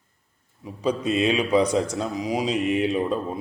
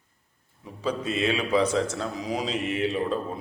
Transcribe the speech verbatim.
முப்பத்தி ஏழு பாஸ் ஆச்சுன்னா மூணு ஏழோட ஒன்று